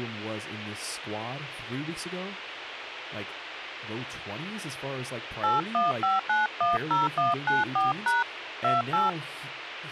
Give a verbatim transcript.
was in this squad three weeks ago, like low twenties as far as like priority, like barely making game day eighteens, and now he,